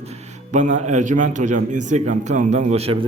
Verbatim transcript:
Bana Ercüment Hocam Instagram kanalından ulaşabilirsiniz.